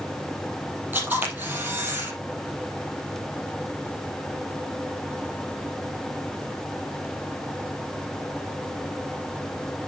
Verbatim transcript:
(no speech)